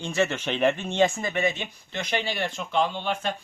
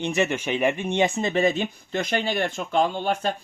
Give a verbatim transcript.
incə döşəklərdir. Niyəsini də belə deyim, döşək nə qədər çox qalın olarsa,